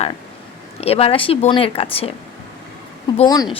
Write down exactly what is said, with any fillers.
এবার আসি বোনের কাছে। বোন